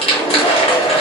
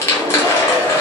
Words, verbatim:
(no speech)